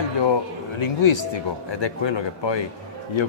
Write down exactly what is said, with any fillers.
linguistico, ed è quello che poi io